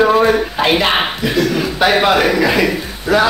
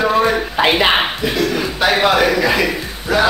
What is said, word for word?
Tay đăng. Tay ba đêm ngày. Ra